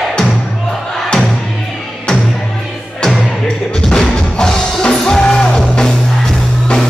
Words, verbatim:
(no speech)